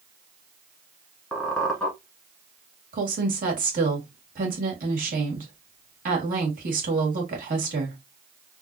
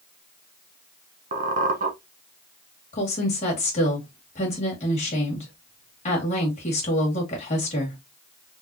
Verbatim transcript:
Coulson sat still, penitent and ashamed. At length he stole a look at Hester.